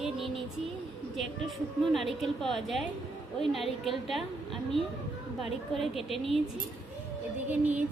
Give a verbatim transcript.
নিয়ে নিয়েছি যে একটা শুকনো নারিকেল পাওয়া যায়, ওই নারিকেলটা আমি বারিক করে কেটে নিয়েছি। এদিকে নিয়েছি